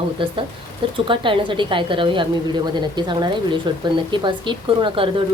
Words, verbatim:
होत असतात. तर चुका टाळण्यासाठी काय करावे हे आम्ही व्हिडिओमध्ये नक्की सांगणार आहे. व्हिडिओ शेवटपर्यंत नक्की पहा, स्किप करू नका. अर्धवट